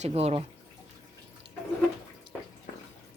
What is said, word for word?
siguro.